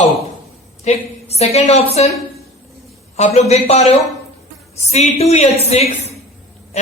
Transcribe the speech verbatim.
Out. ठीक, second option आप लोग देख पा रहे हो सी टू एच सिक्स